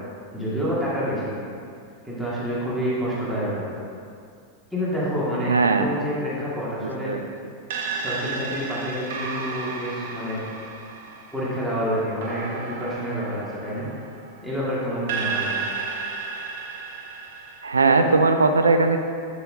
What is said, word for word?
যদিও টাকা বেশি, কিন্তু আসলে খুবই কষ্টদায়ক। কিন্তু দেখো মানে এখন যে প্রেক্ষাপট, আসলে সরকারি চাকরির পাশাপাশি কিন্তু বেশ মানে পরীক্ষা দেওয়া লাগে, অনেক একটা প্রিপারেশনের ব্যাপার আছে, তাই না? এই ব্যাপারে তোমার কি মনে হয়? হ্যাঁ, তোমার কথাটা কিন্তু